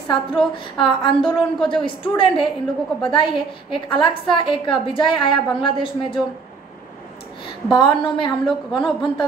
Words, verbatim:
छात्रों आंदोलन को जो स्टूडेंट है इन लोगों को बधाई है। एक अलग सा एक विजय आया बांग्लादेश में, जो बावनों में हम लोग गण अभ्युत्थान